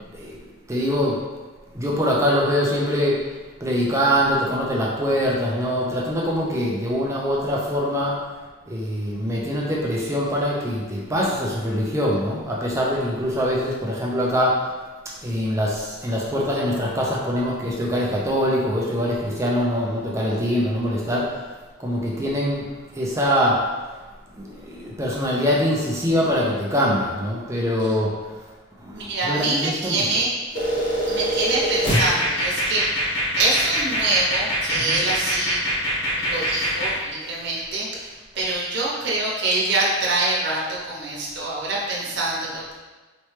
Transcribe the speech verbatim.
te digo, yo por acá los veo siempre predicando, tocándote las puertas, ¿no? Tratando como que de una u otra forma eh, metiéndote presión para que te pases a su religión, ¿no? A pesar de que incluso a veces, por ejemplo acá en las, en las puertas de nuestras casas ponemos que este hogar es católico o este hogar es cristiano, no, no tocar el timbre, no molestar, como que tienen esa personalidad incisiva para que te cambie, ¿no? Pero... Mira, a mí me tiene, me tiene pensando, es que eso es nuevo, que él así lo dijo libremente, pero yo creo que él ya trae rato con esto, ahora pensándolo,